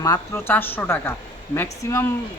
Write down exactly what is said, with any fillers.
মাত্র চারশো টাকা। ম্যাক্সিমাম